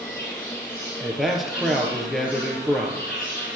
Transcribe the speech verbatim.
A vast crowd was gathered in front.